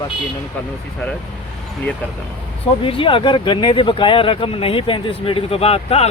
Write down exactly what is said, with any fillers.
ਬਾਕੀ ਇਹਨਾਂ ਨੂੰ ਕੱਲ੍ਹ ਨੂੰ ਅਸੀਂ ਸਾਰਾ ਕਲੀਅਰ ਕਰ ਦਾਂਗੇ। ਸੋ ਵੀਰ ਜੀ, ਅਗਰ ਗੰਨੇ ਦੀ ਬਕਾਇਆ ਰਕਮ ਨਹੀਂ ਪੈਂਦੀ ਇਸ ਮੀਟਿੰਗ ਤੋਂ ਬਾਅਦ ਤਾਂ